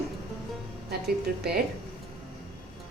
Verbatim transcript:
that we prepared.